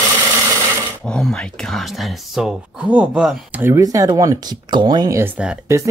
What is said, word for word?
Oh my gosh, that is so cool. But the reason I don't want to keep going is that this thing